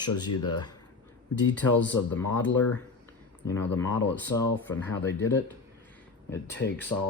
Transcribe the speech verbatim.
Shows you the details of the modeler, you know, the model itself and how they did it. It takes all